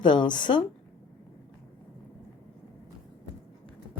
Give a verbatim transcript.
dança.